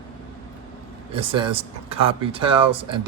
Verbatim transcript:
It says copy towels and